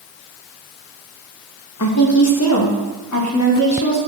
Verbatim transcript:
I think he's still. Action rotation is